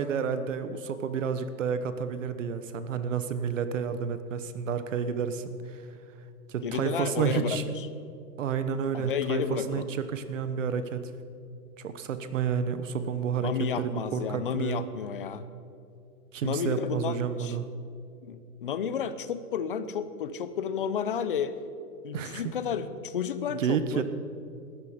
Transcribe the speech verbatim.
de herhalde o sopa birazcık dayak atabilirdi ya. Sen hani nasıl millete yardım etmezsin de arkaya gidersin. Ya Yürüdüler tayfasına oraya hiç bırakır. aynen öyle Oraya geri tayfasına bırakır. hiç yakışmayan bir hareket. Çok saçma yani Usopp'un bu Nami hareketleri, bu yapmaz ya. Nami korkaklığı. yapmıyor ya. Kimse Nami yapmaz bundan hocam bunu. Nami bırak, Chopper lan, Chopper. Chopper'ın normal hali. Çocuk kadar çocuk lan Geyik ya. Chopper.